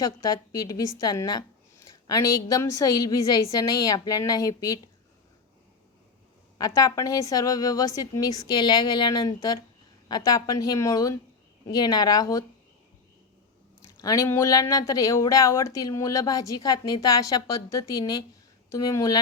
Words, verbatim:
शकतात पीठ भिजताना. आणि एकदम सैल भिजायचं नाही आपल्याला हे पीठ. आता आपण हे सर्व व्यवस्थित मिक्स केल्या गेल्यानंतर आता आपण हे मळून घेणार आहोत. आणि मुलांना तर एवढे आवडतील, मुलं भाजी खात नाही, तर अशा पद्धतीने तुम्ही मुलांना